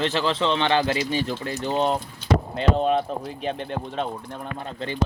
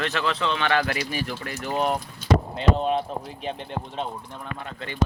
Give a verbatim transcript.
જોઈ શકો છો અમારા ગરીબની ઝૂંપડી જુઓ, મેલો વાળા તો હોઈ ગયા બે બે ગુદડા ઉડીને, પણ અમારા ગરીબ